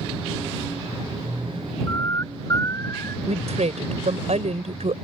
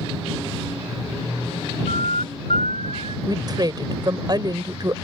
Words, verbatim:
We traded from island to